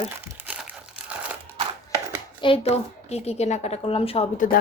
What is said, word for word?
এই তো কি কি কেনাকাটা করলাম সবই তো